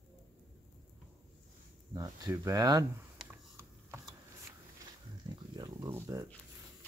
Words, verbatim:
Not too bad. I think we got a little bit